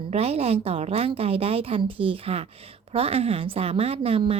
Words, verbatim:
ร้ายแรงต่อร่างกายได้ทันทีค่ะเพราะอาหารสามารถนำมา